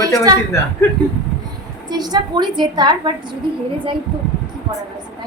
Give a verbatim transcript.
চেষ্টা করি জেতার, বাট যদি হেরে যাই তো কি করার আছে।